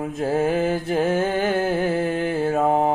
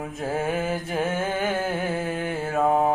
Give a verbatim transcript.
जय जय राम।